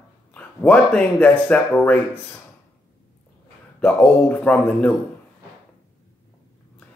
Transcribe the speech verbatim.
One thing that separates the old from the new